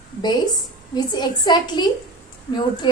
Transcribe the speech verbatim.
base which exactly nutrient